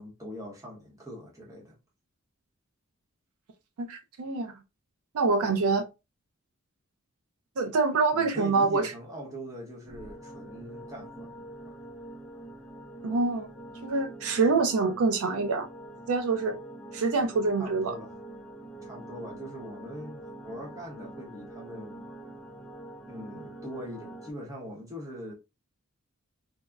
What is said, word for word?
都要上点课啊之类的。那是这样，那我感觉，但但是不知道为什么我是澳洲的就是纯干活。哦，就是实用性更强一点，直接就是实践出真知了。差不多吧，就是我们活干的会比他们嗯多一点，基本上我们就是